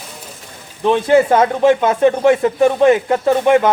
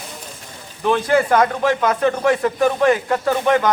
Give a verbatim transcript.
दोनशे साठ रुपये, पासष्ट रुपये, सत्तर रुपये, एकाहत्तर रुपये.